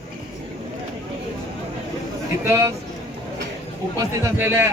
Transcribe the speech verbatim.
इथं उपस्थित असलेल्या